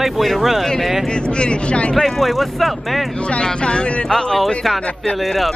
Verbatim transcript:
Playboy to run, man. Let's get it, Shine. Playboy, what's up, man? Uh oh, it's time to fill it up.